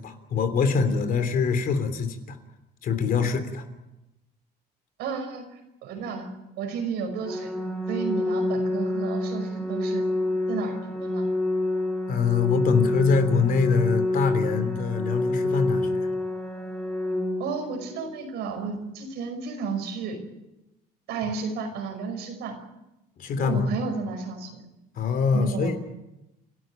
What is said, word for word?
我我选择的是适合自己的，就是比较水的。嗯，呃那我听听有多水。所以你呢，本科和硕士都是在哪儿读的呢？嗯，我本科在国内的大连的辽宁师范大学。哦，我知道那个，我之前经常去大连师范，呃，辽宁师范，去干嘛？我朋友在那上学。啊，那个我，所以